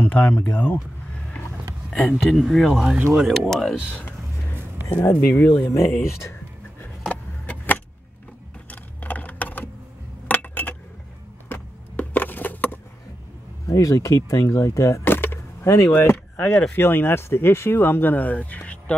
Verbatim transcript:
some time ago and didn't realize what it was. And I'd be really amazed I usually keep things like that. Anyway, I got a feeling that's the issue. I'm gonna start